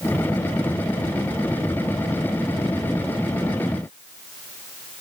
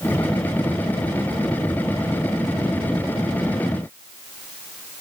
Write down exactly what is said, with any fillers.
(no speech)